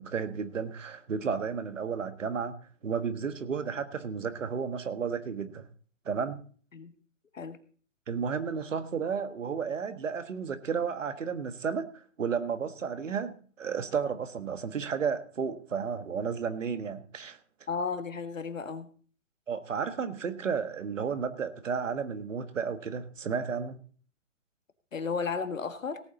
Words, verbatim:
مجتهد جدا، بيطلع دايما الاول على الجامعه وما بيبذلش جهد حتى في المذاكره، هو ما شاء الله ذكي جدا. تمام. حلو. حلو. المهم ان الشخص ده وهو قاعد لقى في مذكره واقعه كده من السماء، ولما بص عليها آه، استغرب اصلا، ده اصلا مفيش حاجه فوق، فاهم هو نازله منين يعني. اه دي حاجة غريبة أوي. اه فعارفه الفكره اللي هو المبدأ بتاع عالم الموت بقى وكده، سمعت عنه؟ اللي هو العالم الآخر.